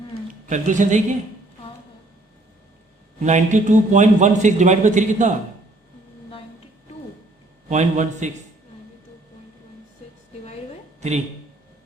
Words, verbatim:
Calculation सही की? Ninety two point one six divide by three कितना आ गया? Ninety two point one six three